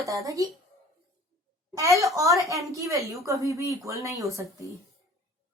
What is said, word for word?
बताया था कि एल और एन की वैल्यू कभी भी इक्वल नहीं हो सकती,